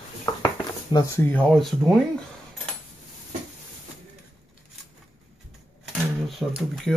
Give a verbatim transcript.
Let's see how it's doing. You just have to be careful.